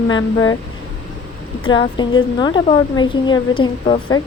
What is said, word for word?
Remember, crafting is not about making everything perfect,